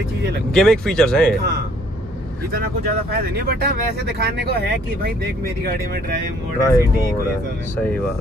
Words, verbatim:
चीजें gimmick features हैं। हाँ, इतना कुछ ज्यादा फायदा नहीं है, बट वैसे दिखाने को है कि भाई देख मेरी गाड़ी में ड्राइव मोड है, सही बात।